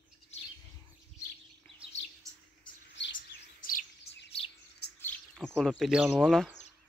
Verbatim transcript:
Acolo pe dealul ăla